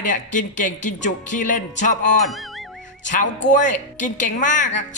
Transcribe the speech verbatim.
เนี่ยกินเก่งกินจุขี้เล่นชอบอ้อนเฉาก้วยกินเก่งมากอะ